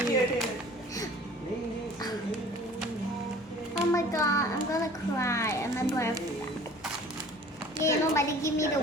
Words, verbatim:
Oh my god, I'm gonna cry. I remember. Yeah, nobody give me the